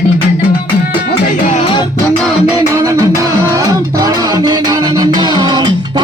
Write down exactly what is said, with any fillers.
(no speech)